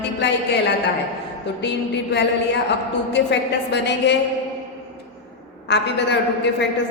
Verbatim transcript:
Multiply कहलाता है। तो टी इंटू ट्वेल्व लिया। अब टू के फैक्टर्स बनेंगे, आप ही बताओ टू के फैक्टर्स